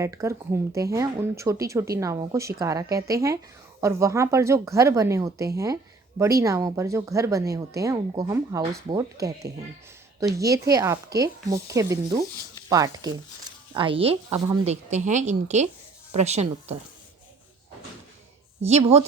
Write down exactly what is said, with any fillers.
बैठकर घूमते हैं, उन छोटी छोटी नावों को शिकारा कहते हैं। और वहाँ पर जो घर बने होते हैं, बड़ी नावों पर जो घर बने होते हैं, उनको हम हाउस बोट कहते हैं। तो ये थे आपके मुख्य बिंदु पाठ के। आइए अब हम देखते हैं इनके प्रश्न उत्तर। ये बहुत